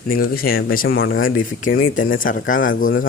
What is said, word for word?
നിങ്ങൾക്ക് ക്ഷേമ പെൻഷൻ മുടങ്ങാതെ ലഭിക്കണമെങ്കിൽ തന്നെ സർക്കാർ നൽകുന്ന